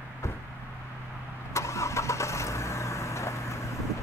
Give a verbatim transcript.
(no speech)